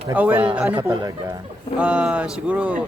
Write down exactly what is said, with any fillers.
Nagpa, oh, well, ano po, uh, siguro